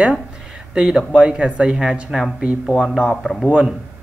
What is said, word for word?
ទីđọc bay khai xây hai năm pi pon đoប្រមូល